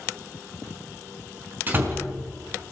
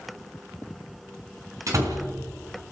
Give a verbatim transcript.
(no speech)